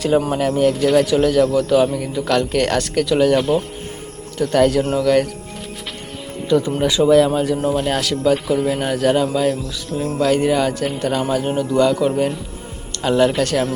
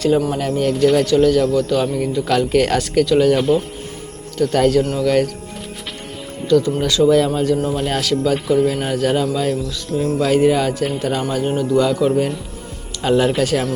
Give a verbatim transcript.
ছিলাম মানে আমি এক জায়গায় চলে যাব, তো আমি কিন্তু কালকে আজকে চলে যাব, তো তাই জন্য গাইস তো তোমরা সবাই আমার জন্য মানে আশীর্বাদ করবেন, আর যারা ভাই মুসলিম ভাইরা আছেন তারা আমার জন্য দোয়া করবেন আল্লাহর কাছে। আমি